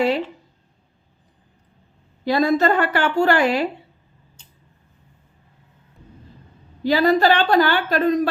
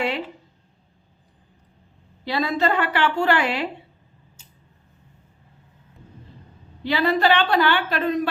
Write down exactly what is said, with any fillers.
यानंतर हा कापूर आहे. यानंतर आपण हा कडुलिंब